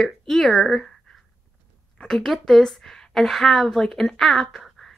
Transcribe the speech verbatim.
your ear could get this and have like an app